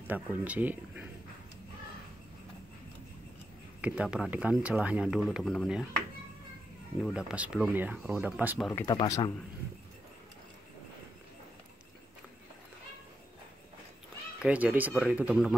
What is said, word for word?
Kita kunci, kita perhatikan celahnya dulu teman-teman ya. Ini udah pas belum ya? Kalau udah pas baru kita pasang. Oke, jadi seperti itu teman-teman.